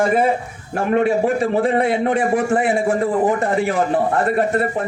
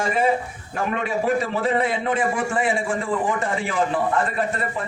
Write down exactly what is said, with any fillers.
நம்மளுடைய பூத்து முதல்ல என்னுடைய பூத்துல எனக்கு வந்து ஓட்டு அதிகம் வரணும். அதுக்கு அடுத்தது